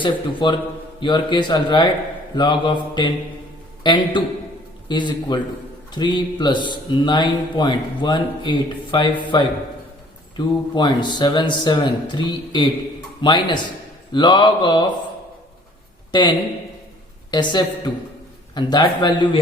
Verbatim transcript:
F two. For your case, I'll write log of ten N two is equal to three plus nine point one eight five five, two point seven seven three eight minus log of ten S F two, and that value we